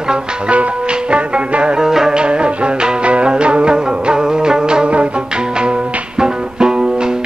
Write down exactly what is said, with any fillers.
(no speech)